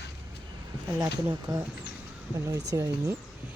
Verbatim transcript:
എല്ലാത്തിനുമൊക്കെ വെള്ളം ഒഴിച്ച് കഴിഞ്ഞ്